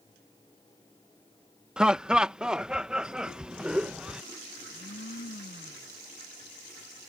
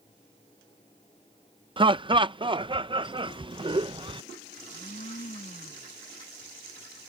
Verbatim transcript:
(no speech)